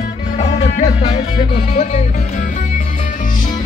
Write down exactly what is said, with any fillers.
Estamos de fiesta, él se nos puede.